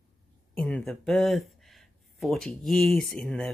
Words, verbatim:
in the birth, forty years in the